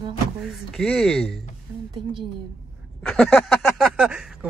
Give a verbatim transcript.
Uma coisa. Que? Eu não tenho dinheiro.